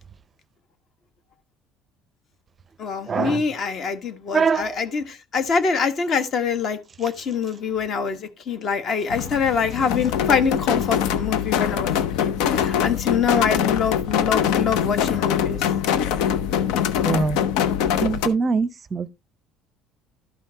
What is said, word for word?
Well, me, I I did watch. I I did. I started. I think I started like watching movie when I was a kid. Like I I started like having finding comfort in movie when I was a kid. Until now, I love love love watching movies. Wow. Must be nice. Must